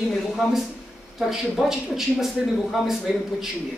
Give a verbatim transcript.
своїми вухами, так що бачить очима своїми, вухами своїми почує.